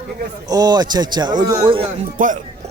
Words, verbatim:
ও আচ্ছা আচ্ছা ওই